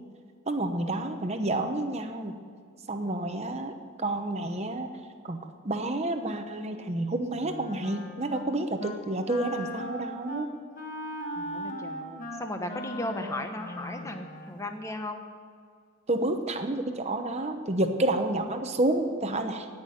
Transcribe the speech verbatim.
Nó ngồi đó và nó giỡn với nhau. Xong rồi á, con này á còn bá vai thằng này hung má con này. Nó đâu có biết là tôi là tôi ở đằng sau đâu. Trời ơi trời. Xong rồi bà có đi vô bà hỏi nó, hỏi thằng thằng Ranh kia không? Tôi bước thẳng vô cái chỗ đó, tôi giật cái đầu nhỏ nó xuống, tôi hỏi là